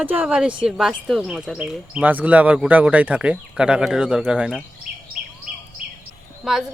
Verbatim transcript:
মজা আবার এসে বাঁচতেও মজা লাগে। মাছগুলো আবার গোটা গোটাই থাকে, কাটাকাটিরও দরকার হয় না। মাছ